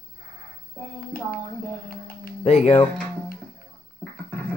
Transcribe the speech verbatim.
Ding dong ding. There you go.